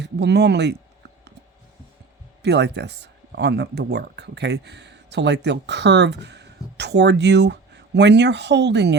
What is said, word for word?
will normally be like this on the, the work, okay? So like they'll curve toward you. When you're holding